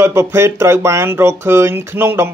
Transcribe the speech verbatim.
ประเภทไตรบานโรคเคยขนมดำ